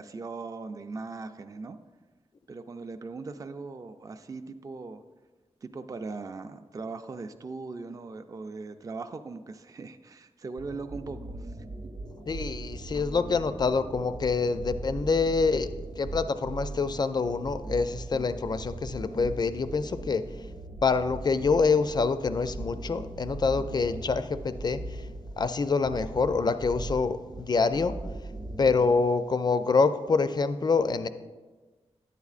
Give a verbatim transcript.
de imágenes, ¿no? Pero cuando le preguntas algo así, tipo, tipo para trabajos de estudio, ¿no? O de trabajo, como que se, se vuelve loco un poco. Sí, sí es lo que he notado, como que depende qué plataforma esté usando uno, es este, la información que se le puede pedir. Yo pienso que para lo que yo he usado, que no es mucho, he notado que ChatGPT ha sido la mejor o la que uso diario, pero como Grok, por ejemplo, en